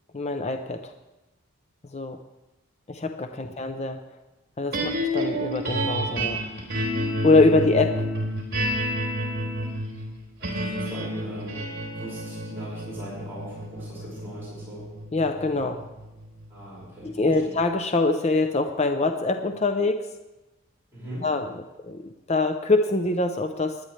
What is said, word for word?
Mein iPad. Also, ich habe gar keinen Fernseher. Alles mache ich dann über den Browser, ja. Oder über die App. Sozusagen, ähm, wo sich die Nachrichtenseiten aufrufst: „Was gibt's Neues?“ und so. Ja, genau. Ah, okay, Die, äh, verstehe. Tagesschau ist ja jetzt auch bei WhatsApp unterwegs. Mhm. Da da kürzen die das auf das